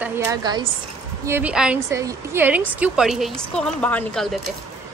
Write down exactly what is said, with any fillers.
यार गाइस, ये भी इयरिंग्स है। ये इयरिंग्स क्यों पड़ी है, इसको हम बाहर निकाल देते हैं।